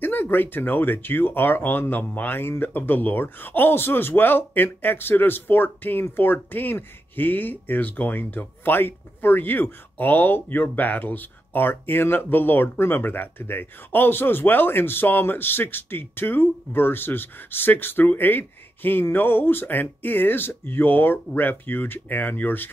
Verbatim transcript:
Isn't that great to know that you are on the mind of the Lord? Also as well, in Exodus fourteen fourteen, he is going to fight for you. All your battles are in the Lord. Remember that today. Also as well, in Psalm sixty-two, verses six through eight, he knows and is your refuge and your strength.